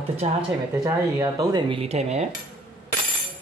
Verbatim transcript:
တကြားထည့်မယ်တကြားကြီးကthirtyမီလီထည့်မယ်